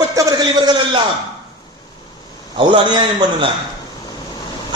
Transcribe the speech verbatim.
பட்டவர்கள் இவர்கள் எல்லாம். அவ்வளவு அநியாயம் பண்ணுனாங்க.